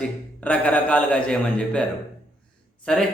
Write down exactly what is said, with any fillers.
రకరకాలుగా చేయమని చెప్పారు. సరే,